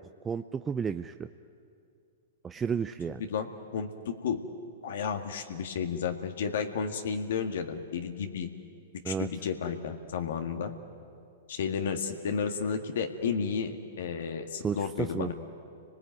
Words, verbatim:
Count Dooku bile güçlü. Aşırı güçlü yani. Lan Count Dooku bayağı güçlü bir şeydi zaten. Jedi Konseyi'nde önceden deli gibi güçlü evet. bir Jedi'da zamanında. Şeylerin, Sith'lerin arasındaki de en iyi e, Sith Lord'uydu.